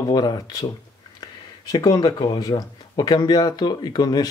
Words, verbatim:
Lavorazzo. Seconda cosa, ho cambiato i condensatori